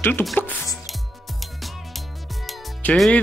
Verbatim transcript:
Okay.